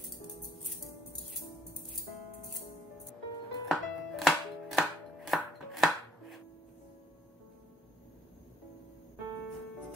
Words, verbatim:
(no speech)